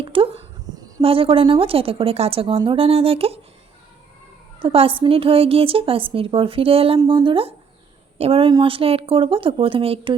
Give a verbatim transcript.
একটু ভাজা করে নেব যাতে করে কাঁচা গন্ধটা না থাকে। তো পাঁচ মিনিট হয়ে গিয়েছে, পাঁচ মিনিট পর ফিরে এলাম বন্ধুরা। এবার ওই মশলা অ্যাড করব। তো প্রথমে একটু